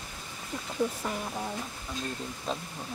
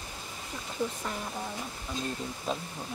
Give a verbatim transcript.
Aku sarang. Amirin tan.